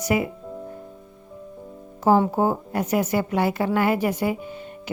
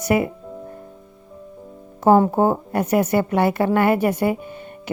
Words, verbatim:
से कॉम को ऐसे ऐसे अप्लाई करना है जैसे